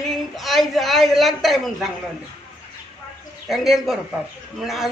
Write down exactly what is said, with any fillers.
आई आई लागताय म्हणून सांगलं त्यांनी करतात म्हणून